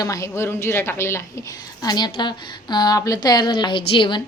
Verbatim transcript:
आहे, वरून जिरा टाकलेला आहे आणि आता आपलं तयार झालेलं आहे जेवण.